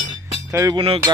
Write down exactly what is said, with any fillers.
Tabii bunu